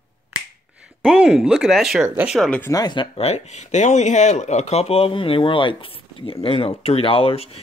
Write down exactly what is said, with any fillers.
Boom! Look at that shirt. That shirt looks nice, right? They only had a couple of them, and they were like, you know, three dollars.